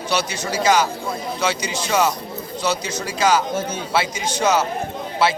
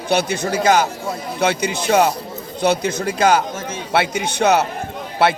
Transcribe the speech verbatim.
চৌত্রিশশো টাকা, চৌত্রিশশো, চৌত্রিশশো টাকা, পঁয়ত্রিশশো,